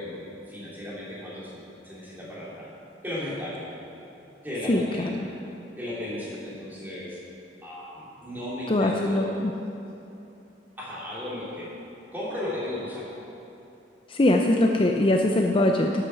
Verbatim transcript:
financieramente cuando se se necesita para la que los estadios, que la Sí, comida, claro. que la televisión. Entonces, am, no me Tú haces interesa lo mm. Ajá, hago lo que compro lo que tengo que usar. Sí, haces lo que y haces el budget.